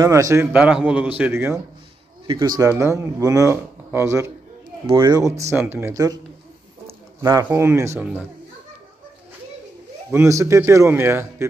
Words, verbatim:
Mana shu daraxt bo'lib o'sadigan fikuslardan buni hozir bo'yi o'ttiz santimetr, narxi o'n ming so'mdan. Bunisi peperomiya.